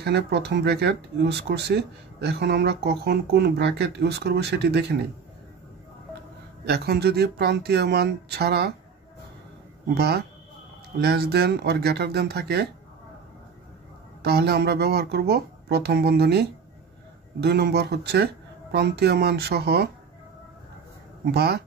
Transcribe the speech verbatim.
এখানে প্রথম bracket use করছি। এখন আমরা কখন কোন ব্র্যাকেট ইউজ করব সেটি দেখে নিই। এখন যদি প্রান্তীয় মান ছাড়া বা less than or greater than থাকে তাহলে আমরা ব্যবহার করব প্রথম বন্ধনী। দুই নম্বর হচ্ছে প্রান্তীয় মান সহ বা